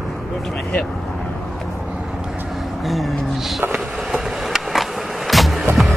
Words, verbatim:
Go to my hip. And